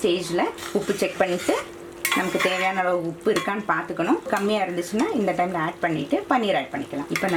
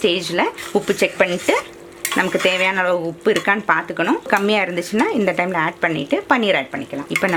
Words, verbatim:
ஸ்டேஜில் உப்பு செக் பண்ணிவிட்டு நமக்கு தேவையான அளவு உப்பு இருக்கான்னு பார்த்துக்கணும். கம்மியாக இருந்துச்சுன்னா இந்த டைமில் ஆட் பண்ணிவிட்டு பன்னீர் ஆட் பண்ணிக்கலாம். இப்போ